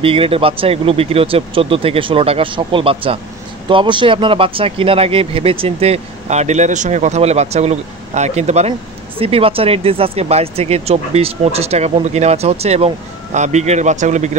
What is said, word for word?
B গ্রেডের বাচ্চা এগুলো বিক্রি হচ্ছে চোদ্দো থেকে ষোলো টাকার সকল বাচ্চা। তো অবশ্যই আপনারা বাচ্চা কেনার আগে ভেবে চিনতে ডিলারের সঙ্গে কথা বলে বাচ্চাগুলো কিনতে পারেন। সিপির বাচ্চা রেট দিয়েছে আজকে বাইশ থেকে চব্বিশ পঁচিশ টাকা পর্যন্ত কিনা বাচ্চা হচ্ছে এবং বি গ্রেডের বাচ্চাগুলো বিক্রি